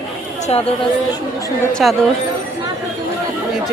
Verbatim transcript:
চাদর আছে, সুন্দর সুন্দর চাদর।